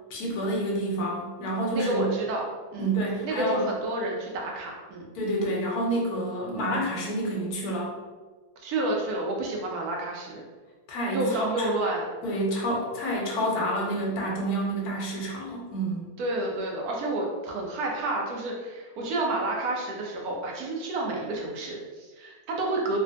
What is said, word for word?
皮革的一个地方，然后就那个我是知道，嗯，嗯，对，那个就还有很多人去打卡，嗯。对对对，然后那个马拉喀什你肯定去了。去了去了，我不喜欢马拉喀什，又脏太嘈又乱。对，超太嘈杂了，那个大中央那个大市场，嗯。对的对的，而且我很害怕，就是我去到马拉喀什的时候吧，其实去到每一个城市，它都会隔